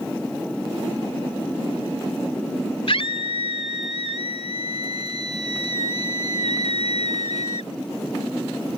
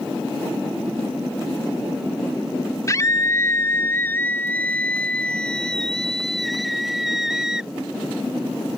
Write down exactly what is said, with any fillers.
(no speech)